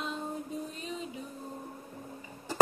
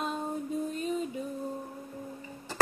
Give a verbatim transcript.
How do you do?